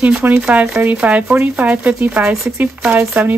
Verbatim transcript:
twenty-five, thirty-five, forty-five, fifty-five, sixty-five, seventy-five,